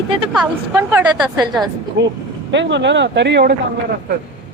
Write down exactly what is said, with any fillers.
इथे तर पाऊस पण पडत असेल जास्त खूप. तेच म्हणलं ना, तरी एवढे चांगले रस्ते.